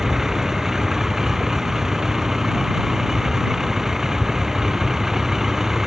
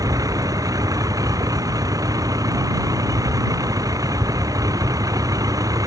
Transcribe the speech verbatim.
(no speech)